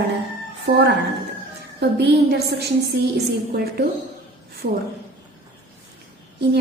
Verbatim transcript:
Four ആണുള്ളത്. അപ്പോൾ B intersection C is equal to four.